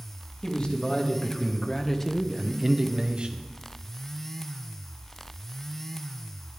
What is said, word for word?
He was divided between gratitude and indignation.